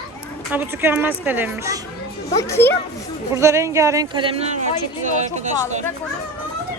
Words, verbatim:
Ha bu tükenmez kalemmiş. Bakayım. Burada rengarenk kalemler var. Ay, çok güzel arkadaşlar. Çok